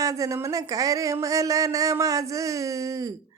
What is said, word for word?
माझं मन काय रे मलन माझ